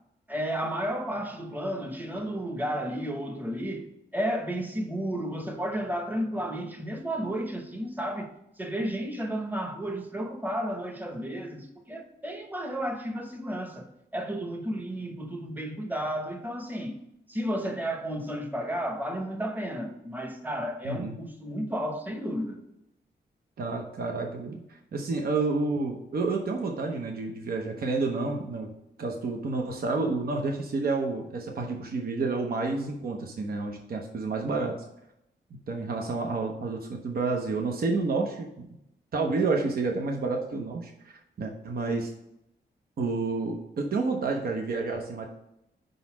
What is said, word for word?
É, a maior parte do plano, tirando um lugar ali ou outro ali, é bem seguro, você pode andar tranquilamente, mesmo à noite, assim, sabe? Você vê gente andando na rua despreocupada à noite às vezes, porque tem uma relativa segurança. É tudo muito limpo, tudo bem cuidado. Então, assim, se você tem a condição de pagar, vale muito a pena. Mas, cara, é um Uhum. custo muito alto, sem dúvida. Tá, caraca. Assim, eu, eu, eu tenho vontade, né, de, de viajar, querendo ou não, não, caso tu, tu não saiba, o Nordeste, em si, ele é o, essa parte de custo de vida, ele é o mais em conta, assim, né, onde tem as coisas mais baratas. Então, em relação ao- aos outros cantos do Brasil, eu não sei no Norte, talvez eu acho que seja até mais barato que o Norte, né, mas o, eu tenho vontade, cara, de viajar, assim, mais